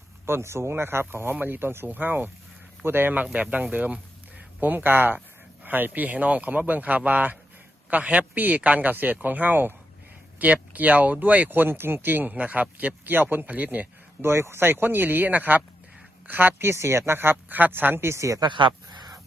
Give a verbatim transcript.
ต้นสูงนะครับข้าวหอมมะลิต้นสูงเฮ้าผู้ใดมักแบบดั้งเดิมผมกะให้พี่ให้น้องเขามาเบิ่งครับว่าก็แฮปปี้การเกษตรของเฮ้าเก็บเกี่ยวด้วยคนจริงๆนะครับเก็บเกี่ยวผลผลิตเนี่ยโดยใส่คนอีหลีนะครับคัดพิเศษนะครับคัดสรรพิเศษนะครับ